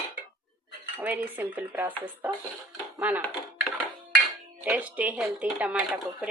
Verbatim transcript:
very simple ప్రాసెస్తో మన tasty healthy టమాటా పప్పు